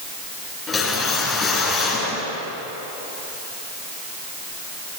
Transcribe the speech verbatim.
(no speech)